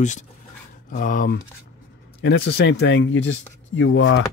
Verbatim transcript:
Um, and it's the same thing. You just you uh,